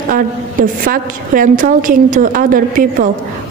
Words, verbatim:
are the facts when talking to other people.